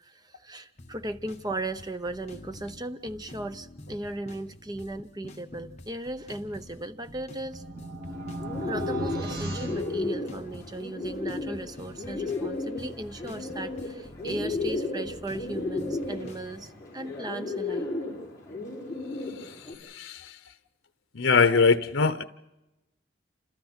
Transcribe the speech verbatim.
Protecting forests, rivers, and ecosystems ensures air remains clean and breathable. Air is invisible, but it is one of the most essential materials from nature. Using natural resources responsibly ensures that air stays fresh for humans, animals, and plants alike. Yeah, you're right. You know,